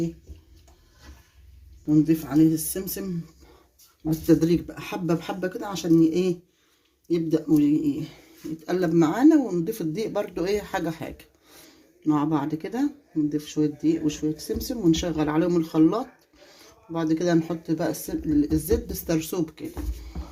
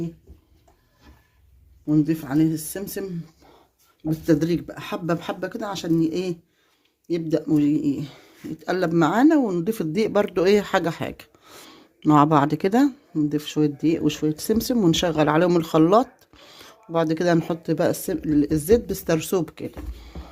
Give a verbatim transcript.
ونضيف عليه السمسم بالتدريج بقى، حبه بحبه كده، عشان ايه يبدا يتقلب معانا. ونضيف الدقيق برضو ايه حاجه حاجه مع بعض كده. نضيف شويه دقيق وشويه سمسم ونشغل عليهم الخلاط، وبعد كده نحط بقى الزيت بسترسوب كده.